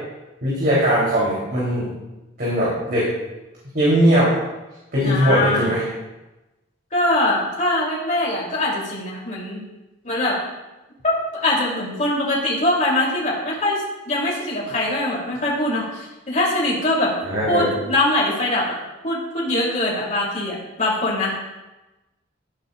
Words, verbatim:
วิทยาการคอมเนี่ยมันเป็นแบบเด็กเงียบๆไปอินโทรเวิร์ตจริงไหมก็ถ้าแรกๆอ่ะก็อาจจะจริงนะเหมือนเหมือนแบบอาจจะเหมือนคนปกติทั่วไปมั้งที่แบบไม่ค่อยยังไม่สนิทกับใครก็แบบไม่ค่อยพูดเนาะแต่ถ้าสนิทก็แบบพูดน้ำไหลไฟดับพูดพูดเยอะเกินอ่ะบางทีอ่ะบางคนนะ